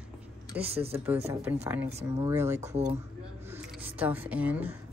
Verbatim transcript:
This is the booth I've been finding some really cool stuff in.